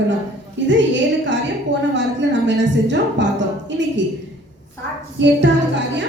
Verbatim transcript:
இது ஏழு காரியம் போன வாரத்துல நம்ம என்ன செஞ்சோம் பார்த்தோம். இன்னைக்கு எட்டாவது காரியம்